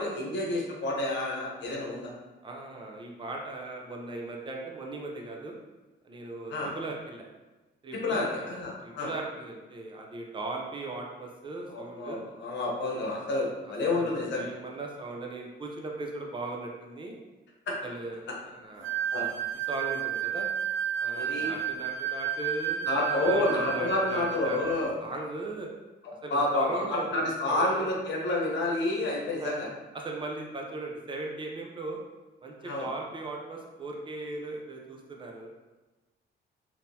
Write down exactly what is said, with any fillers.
Enjoy చేసిన పాట ఆహ్, ఏదైనా ఉందా? ఆ! ఈ పాట మొన్న ఈ మధ్య అంటే మొన్న ఈ మధ్య గాదు. నేను ఆ! 'త్రిపుల్ ఆర్'కెళ్ళా. 'త్రిపుల్ 'ట్రిపుల్ ఆర్' ఆర్‌కి. ఆహా! ఆ! 'త్రిపుల్ ఆర్‌కి' వెళ్తే అది 'డాల్బీ అట్మాస్' సౌండ్. అబ్బబ్బా! అబ్బంగా అసలు భలే ఉంటుంది అసలు నిజంగా. ఏమన్నా సౌండ్ నేను కూర్చున్న ప్లేస్ కూడా బాగున్నట్టుంది. అసలు ఆహ్, ఆ! ఈ సాంగ్ ఉంటుంది కదా! ఆహ్, ఏది? 'నాటు నాటు నాటు నాటు ఓహ్! నాటు 'నాటు నాటు నాటు' నాటు. నాటు ఆ ఓహ్! సాంగ్ అసలు ఈ అబ్బబ్బబ్బా! సాంగ్ అట్లాంటి వింటుంటే సాంగ్‌లు థియేటర్‌లో వినాలి అయితే నిజంగా. అసలు మళ్ళీ మరి చూడండి సెవెంటీ ఎంఎంలో మంచి అవును. డాల్బీ అట్మాస్ ఫోర్ కే ఏదో చూస్తున్నాను.